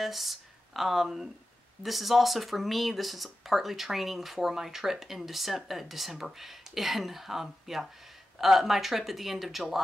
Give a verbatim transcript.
this. Um, this is also for me, this is partly training for my trip in December, uh, December, in, um, yeah, uh, my trip at the end of July.